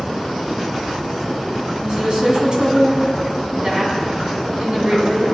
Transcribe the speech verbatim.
Is it a social trouble that in the river